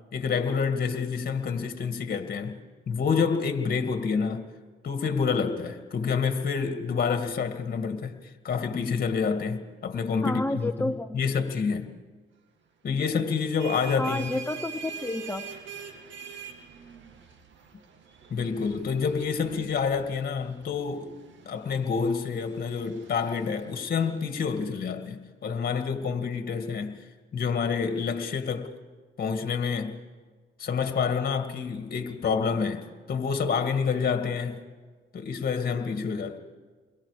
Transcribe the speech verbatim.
एक रेगुलर जैसे जिसे हम कंसिस्टेंसी कहते हैं, वो जब एक ब्रेक होती है ना, तो फिर बुरा लगता है क्योंकि हमें फिर दोबारा से स्टार्ट करना पड़ता है, काफ़ी पीछे चले जाते हैं अपने हाँ ये तो है। कंपटीशन, ये सब चीज़ें। तो ये सब चीज़ें जब आ जाती हाँ हैं, ये तो तुमने सही कहा। बिल्कुल, तो जब ये सब चीज़ें आ जाती है ना, तो अपने गोल से, अपना जो टारगेट है उससे हम पीछे होते चले जाते हैं, और हमारे जो कॉम्पिटिटर्स हैं, जो हमारे लक्ष्य तक पहुंचने में, समझ पा रहे हो ना आपकी एक प्रॉब्लम है, तो वो सब आगे निकल जाते हैं, तो इस वजह से हम पीछे हो जाते हैं।